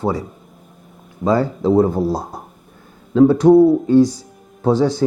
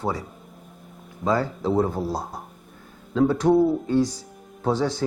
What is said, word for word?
for them by the word of Allah. Number two is possessing